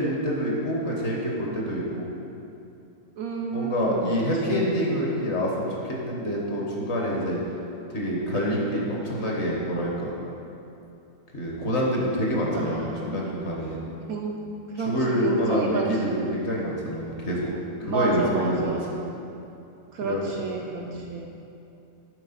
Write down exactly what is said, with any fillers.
일 때도 있고 그냥 재밌게 볼 때도 있고 뭔가 이 음, 그치. 해피엔딩이 나왔으면 좋겠는데 또 중간에 이제 되게 갈림이 엄청나게 뭐랄까 그 고난들이 되게 많잖아요. 중간중간에 그, 그렇지. 죽을 굉장히 뻔한 많지. 위기들이 굉장히 많잖아요. 계속 그거에 맞아, 대해서 맞아. 그렇지, 그렇지.